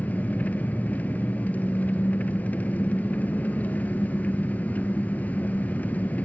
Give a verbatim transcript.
(no speech)